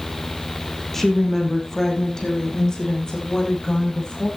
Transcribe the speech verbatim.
She remembered fragmentary incidents of what had gone before.